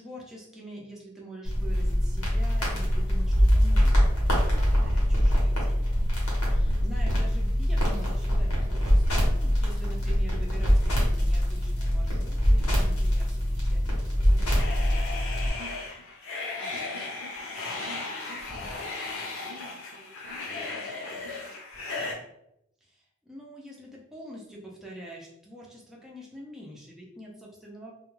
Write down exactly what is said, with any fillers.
Творческими, если ты можешь выразить себя и придумать что-то новое. Знаю, даже век можно считать творческим, если, например, выбирать какие-то необычные маршруты, например, совмещать. Ну, если ты полностью повторяешь, творчество, конечно, меньше, ведь нет собственного